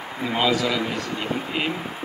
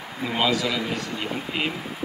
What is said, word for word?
Normal soll er mir das Leben geben.